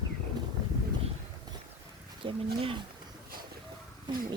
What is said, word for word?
จะมันง่าย